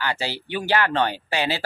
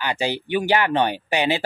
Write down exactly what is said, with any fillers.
อาจจะยุ่งยากหน่อยแต่ใน